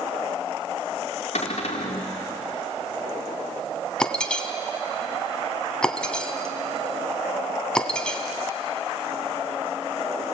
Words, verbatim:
(no speech)